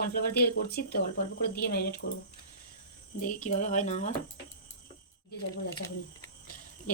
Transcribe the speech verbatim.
Cornflour দিয়ে করছি তো অল্প অল্প করে দিয়ে ম্যারিনেট করবো, দেখি কীভাবে হয় না হয়। দিয়ে জল করে যাচ্ছে এখন